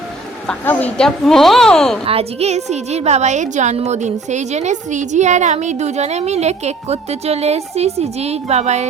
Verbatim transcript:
পাকা বুইটা আজকে সিজির বাবাইয়ের জন্মদিন, সেই জন্য সিজি আর আমি দুজনে মিলে কেক করতে চলে এসেছি সিজির বাবাইয়ের